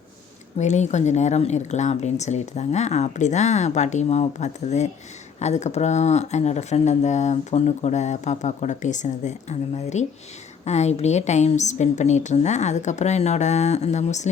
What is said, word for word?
வெளியே கொஞ்சம் நேரம் இருக்கலாம் அப்படின்னு சொல்லிட்டு தாங்க. அப்படி தான் பாட்டியம்மாவை பார்த்தது. அதுக்கப்புறம் என்னோடய ஃப்ரெண்ட் அந்த பொண்ணு கூட பாப்பா கூட பேசுனது, அந்த மாதிரி இப்படியே டைம் ஸ்பெண்ட் பண்ணிகிட்டு இருந்தேன். அதுக்கப்புறம் என்னோடய அந்த முஸ்லீம்